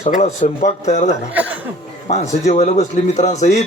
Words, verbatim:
सगळा स्वयंपाक तयार झाला, माणसं जेवायला बसली मित्रांसहित.